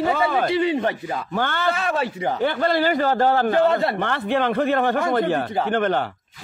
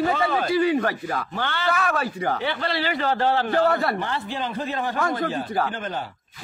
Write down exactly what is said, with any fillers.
tiffin ভাইরা মাছ ভাইরা একবেলা নিরামিষ দেওয়া দেওয়া মাছ দিয়ে মাংস দিয়ে আমরা সব সময় দিয়া কিনা বেলা